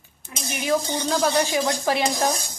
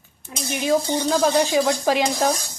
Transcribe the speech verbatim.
आणि व्हिडिओ पूर्ण बघा शेवटपर्यंत.